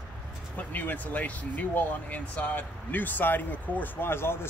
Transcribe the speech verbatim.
Put new insulation, new wall on the inside, new siding, of course. Why is all this